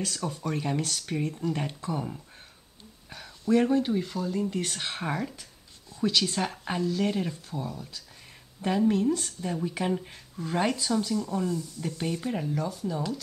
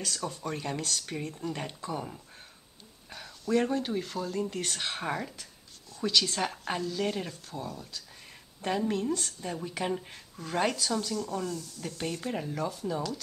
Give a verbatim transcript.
of origami spirit dot com. We are going to be folding this heart, which is a, a letter fold. That means that we can write something on the paper, a love note,